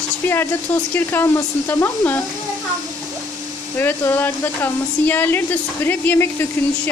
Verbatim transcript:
Hiçbir yerde toz kir kalmasın, tamam mı? Evet, oralarda da kalmasın. Yerleri de süpür. Hep yemek dökülmüş.